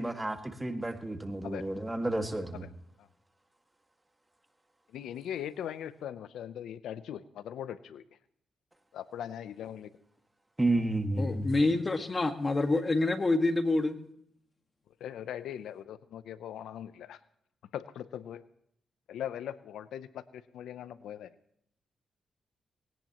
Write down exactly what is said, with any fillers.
Haptic feedback കിട്ടുന്നത് നല്ല രസമായിരുന്നു. എനിക്ക് എനിക്ക് ഏറ്റവും ഭയങ്കര ഇഷ്ടമായിരുന്നു, പക്ഷെ അതിന്റെ ഏറ്റവും അടിച്ചുപോയി, മദർ ബോർഡ് അടിച്ചുപോയി. അപ്പോഴാണ് ഞാൻ ഇലവനിലേക്ക് മെയിൻ പ്രശ്നം മദർ ബോർഡ് എങ്ങനെ പോയത്. ഇതിന്റെ ബോർഡ് ഒരു ഐഡിയ ഇല്ല. ഒരു ദിവസം നോക്കിയപ്പോ ഓണാകുന്നില്ല. കൊടുത്തപ്പോ വല്ല വല്ല വോൾട്ടേജ് ഫ്ലക്ച്വേഷൻ വഴി അങ്ങനെ പോയതായിരിക്കും.